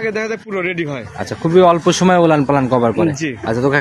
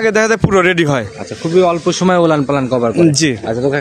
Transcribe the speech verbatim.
দেখা যায় পুরো রেডি হয়। আচ্ছা, খুবই অল্প সময় উলান পালান কভার করে। জি। আচ্ছা, তো